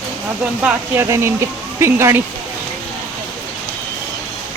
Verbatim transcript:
ಅದೊಂದು ಬಾಕಿ ಅದೇ ನಿನಗೆ ಪಿಂಗಾಣಿ.